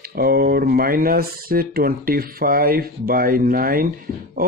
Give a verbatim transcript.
और minus twenty five by nine